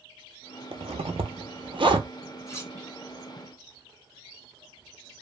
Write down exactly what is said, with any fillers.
(no speech)